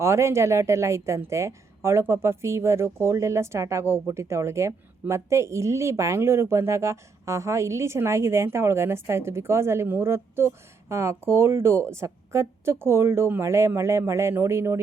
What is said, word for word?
Orange alert ಎಲ್ಲ ಇತ್ತಂತೆ. ಅವಳಿಗೆ ಪಾಪ ಫೀವರು ಕೋಲ್ಡ್ ಎಲ್ಲ ಸ್ಟಾರ್ಟ್ ಆಗೋಗ್ಬಿಟ್ಟಿತ್ತು ಅವಳಿಗೆ. ಮತ್ತು ಇಲ್ಲಿ ಬ್ಯಾಂಗ್ಳೂರಿಗೆ ಬಂದಾಗ ಆಹಾ ಇಲ್ಲಿ ಚೆನ್ನಾಗಿದೆ ಅಂತ ಅವಳಿಗೆ ಅನ್ನಿಸ್ತಾ ಇತ್ತು. ಬಿಕಾಸ್ ಅಲ್ಲಿ ಮೂರೊತ್ತು ಕೋಲ್ಡು, ಸಖತ್ತು ಕೋಲ್ಡು, ಮಳೆ ಮಳೆ ಮಳೆ ನೋಡಿ ನೋಡಿ